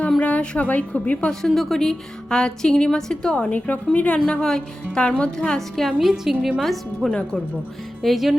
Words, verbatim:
আমরা সবাই খুবই পছন্দ করি। আর চিংড়ি মাছের তো অনেক রকমই রান্না হয়, তার মধ্যে আজকে আমি চিংড়ি মাছ ভুনা করব। এই জন্য